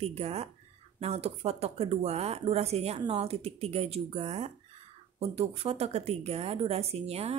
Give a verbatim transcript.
tiga. Nah, untuk foto kedua durasinya nol titik tiga juga. Untuk foto ketiga durasinya